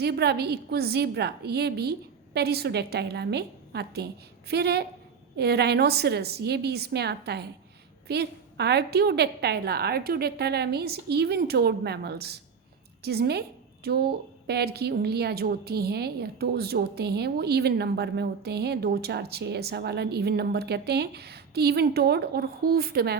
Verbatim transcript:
Zebra भी equals zebra, ये भी पेरिसोडेक्टाइला में आते हैं। फिर है राइनोसरस, ये भी इसमें आता है। फिर आर्टियोडेक्टाइला, आर्टियोडेक्टाइला मीन्स इवन टोड मैमल्स, जिसमें जो पैर की उंगलियां जो होती हैं या टोज जो होते हैं वो इवन नंबर में होते हैं, दो चार छः ऐसा वाला इवन नंबर कहते हैं। तो इवन टोड और हूफ्ड मैमल